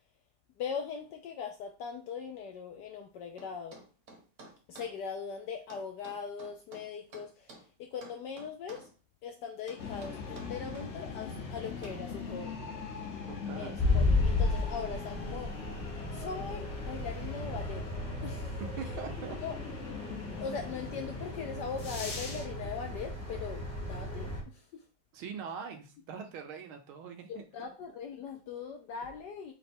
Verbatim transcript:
Veo gente que gasta tanto dinero en un pregrado, se gradúan de abogados, médicos, y cuando menos ves, están dedicados enteramente a, a lo que era su hobby. Total. Bien, entonces ahora están como, soy bailarina de ballet. No, o sea, no entiendo por qué eres abogada y bailarina de ballet, pero date. Sí, no, ay, date, reina, todo bien. Date, reina, tú dale y